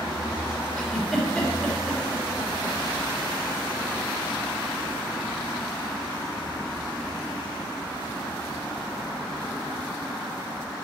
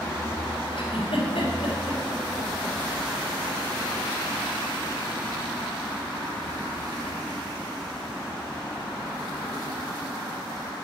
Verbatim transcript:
(no speech)